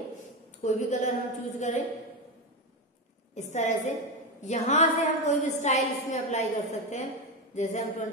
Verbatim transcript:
कोई भी कलर हम चूज करें इस तरह से। यहां से हम कोई भी स्टाइल इसमें अप्लाई कर सकते हैं, जैसे हम